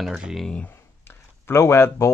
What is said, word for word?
energy. Floette